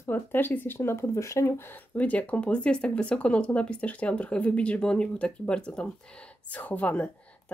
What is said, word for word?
też jest jeszcze na podwyższeniu. Wiecie, jak kompozycja jest tak wysoko, no to napis też chciałam trochę wybić, żeby on nie był taki bardzo tam schowany.